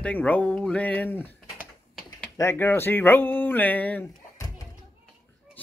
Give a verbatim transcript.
Thing rolling. That girl, she rolling.